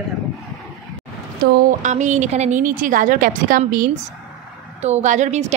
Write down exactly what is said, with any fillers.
তো আমি এখানে নিয়ে নিচ্ছি গাজর, ক্যাপসিকাম, বিনস। তো গাজর বিনস